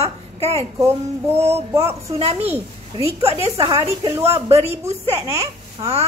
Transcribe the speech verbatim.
kan, combo box tsunami. Record dia sehari keluar beribu set eh. Ha.